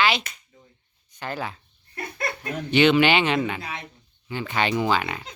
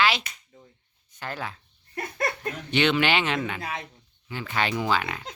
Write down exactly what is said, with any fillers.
ไอ้ใช่ล่ะยืมแน่เงินนั่นเงินขายงัวน่ะ